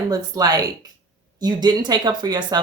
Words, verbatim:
looks like you didn't take up for yourself